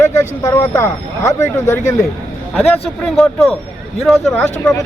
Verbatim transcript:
వచ్చిన తర్వాత ఆపేయడం జరిగింది. అదే సుప్రీంకోర్టు ఈరోజు రాష్ట్ర ప్రభుత్వం